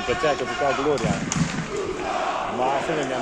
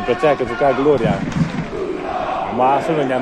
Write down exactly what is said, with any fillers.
Perciò che giocare a Gloria, ma sono